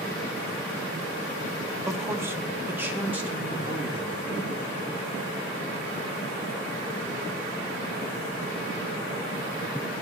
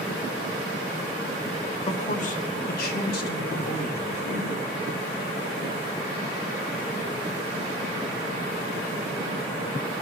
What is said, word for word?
Of course, a chance to breathe.